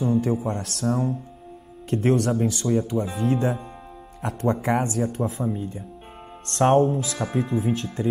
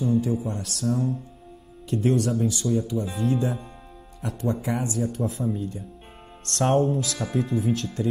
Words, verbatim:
no teu coração. Que Deus abençoe a tua vida, a tua casa e a tua família. Salmos, capítulo vinte e três.